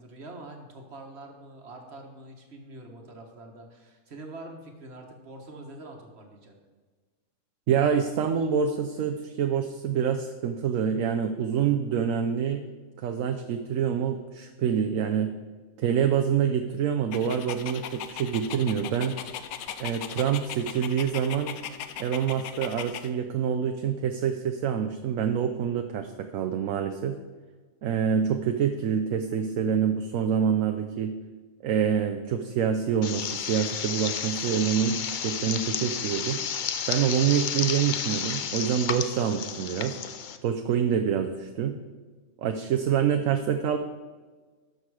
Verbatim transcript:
duruyor ama hani toparlar mı, artar mı hiç bilmiyorum o taraflarda. Senin var mı fikrin artık borsamız ne zaman toparlayacak? Ya İstanbul borsası, Türkiye borsası biraz sıkıntılı. Yani uzun dönemli kazanç getiriyor mu şüpheli. Yani T L bazında getiriyor ama dolar bazında çok bir şey getirmiyor. Ben e, Trump seçildiği zaman Elon Musk'la arası yakın olduğu için Tesla hissesi almıştım. Ben de o konuda terste kaldım maalesef. E, çok kötü etkiledi Tesla hisselerinin bu son zamanlardaki e, çok siyasi olması, siyasete bulaşması ve Elon'un şirketlerini kötü etkiledi. Ben olumlu etkileyeceğini düşünüyorum. O yüzden Doge da almıştım biraz. Dogecoin de biraz düştü. Açıkçası ben de terste kaldım.